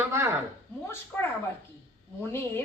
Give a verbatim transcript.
মুশ করা আবার কি মনে